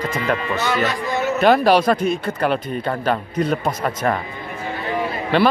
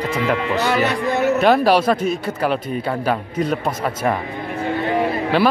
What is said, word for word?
kecendat bos ya. Dan tidak usah diikat kalau di kandang, dilepas aja. Memang